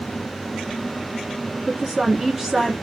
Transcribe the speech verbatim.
Put this on each side